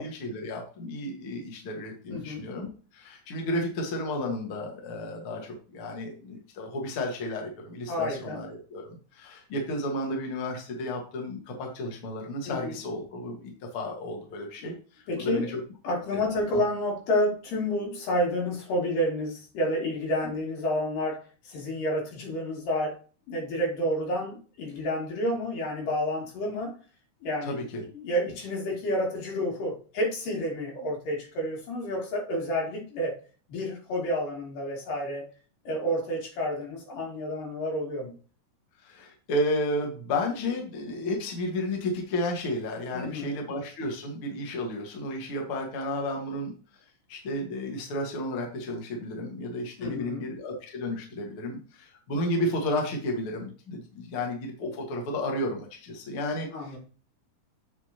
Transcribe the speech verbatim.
şeyleri yaptım. İyi, iyi işler Hı ürettiğimi hı. düşünüyorum. Şimdi grafik tasarım alanında, eee, daha çok yani işte hobisel şeyler yapıyorum, Harika. illüstrasyonlar yapıyorum. Yakın zamanda bir üniversitede yaptığım kapak çalışmalarının Hı hı. sergisi oldu. Bu ilk defa oldu böyle bir şey. Bu da beni Peki, çok mutlu aklıma etti. takılan nokta tüm bu saydığınız hobileriniz ya da ilgilendiğiniz alanlar sizin yaratıcılığınızla e, direkt doğrudan ilgilendiriyor mu? Yani bağlantılı mı? Yani Tabii ki. ya içinizdeki yaratıcı ruhu hepsiyle mi ortaya çıkarıyorsunuz yoksa özellikle bir hobi alanında vs. eee, ortaya çıkardığınız an ya da anılar oluyor mu? Eee, bence, eee, hepsi birbirini tetikleyen şeyler. Hı Yani bir hı. şeyle başlıyorsun, bir iş alıyorsun. O işi yaparken, "A, ben bunun işte, eee, illüstrasyon olarak da çalışabilirim ya da Hı işte ne bileyim hı. bir afişe dönüştürebilirim. Bunun gibi fotoğraf çekebilirim." Yani gidip o fotoğrafı da arıyorum açıkçası. Yani Anladım.